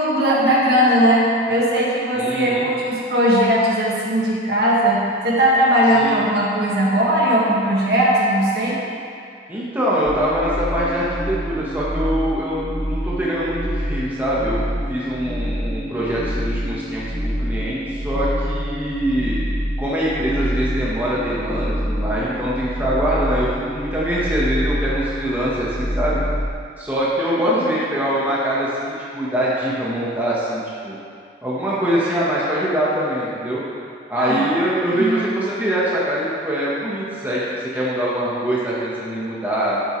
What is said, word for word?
Da, da grana, né? Eu sei que você Sim. curte uns projetos assim de casa. Você tá trabalhando em Sim. alguma coisa agora, em algum projeto? Não sei. Então, eu estava nessa parte de arquitetura, só que eu eu não tô pegando muito firme, sabe. Eu fiz um um projeto, assim, nos últimos tempos para um cliente, só que como a empresa às vezes demora demanda e tudo mais, então eu tenho que ficar aguardando, aí eu fico muito à mercê, às vezes eu pego uns freelancer, assim, sabe. Só que eu gosto mesmo de pegar uma carga, assim, tipo, dar dica, montar, assim, tipo, alguma coisa assim a mais pra ajudar também, entendeu. Aí eu eu vejo você Uhum. postando direto sua casa é muito bonito isso aí, tipo, você quer mudar alguma coisa, tá pensando em mudar